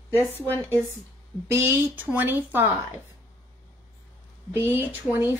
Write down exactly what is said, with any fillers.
This one is B twenty-five. B twenty-five.